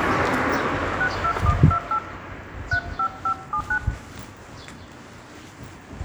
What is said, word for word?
(no speech)